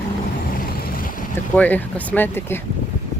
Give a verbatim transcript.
такої косметики.